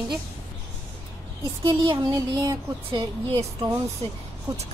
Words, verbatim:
इसके लिए हमने लिए हैं कुछ ये स्टोन्स, कुछ